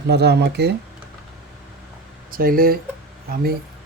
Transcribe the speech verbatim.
আপনারা আমাকে চাইলে আমি